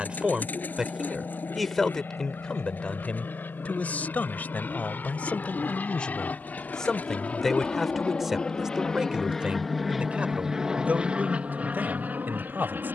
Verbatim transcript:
form, but here he felt it incumbent on him to astonish them all by something unusual, something they would have to accept as the regular thing in the capital, though new to them in the province.